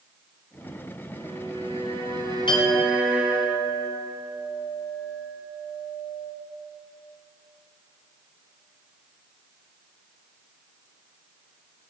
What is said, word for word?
(no speech)